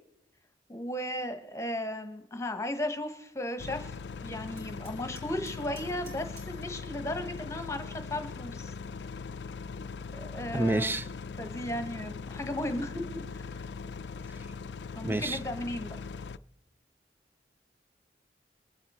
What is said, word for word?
و آم، ها عايزة اشوف شيف يعني يبقى مشهور شوية، بس مش لدرجة ان انا معرفش ادفع له فلوس. آه، ماشي. فدي يعني حاجة مهمة. فممكن ماشي. نبدأ منين بقى؟